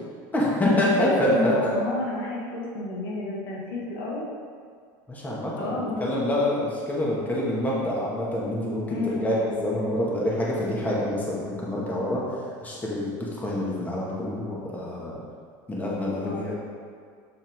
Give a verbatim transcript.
عامة انا معاك، بص من جانب الترتيب في الاول. مش عامة أنا اه بتكلم، لا لا لا مش كده، أنا بتكلم المبدأ عامة إن أنت ممكن مم. ترجعي بالزمن ورا تغيري حاجة، فدي حاجة مثلا ممكن أرجع ورا أشتري البيتكوين اللي في العالم كله وأبقى من أغنى الأغنياء.